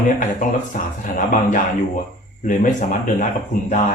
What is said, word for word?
เนี่ยอาจจะต้องรักษาสถานะบางอย่างอยู่เลยไม่สามารถเดินหน้ากับคุณได้